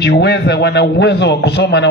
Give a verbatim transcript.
jiweza, wana uwezo wa kusoma na